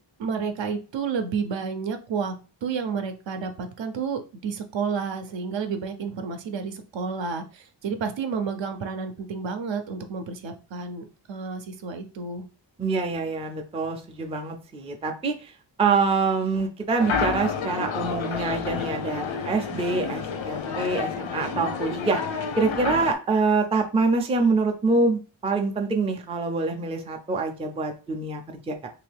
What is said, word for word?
Mereka itu lebih banyak waktu yang mereka dapatkan tuh di sekolah, sehingga lebih banyak informasi dari sekolah. Jadi pasti memegang peranan penting banget untuk mempersiapkan, eee, siswa itu. Iya iya iya, betul, setuju banget sih. Tapi, mmm, kita bicara secara umumnya aja nih ya, dari S D, S M P, S M A, atau kuliah. Kira-kira, eee, tahap mana sih yang menurutmu paling penting nih kalau boleh milih satu aja buat dunia kerja, Kak?